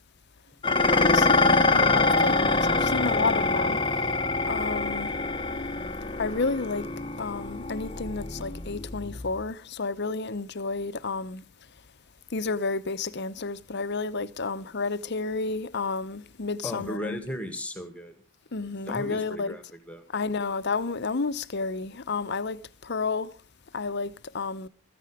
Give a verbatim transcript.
I've seen a lot of them. Um, I really like um, anything that's like A twenty-four, so I really enjoyed, um, these are very basic answers, but I really liked um, Hereditary, um, Midsommar. Oh, Hereditary is so good. Mm-hmm. That I movie's really pretty liked, graphic though. I know, that one, that one was scary. Um, I liked Pearl, I liked, um,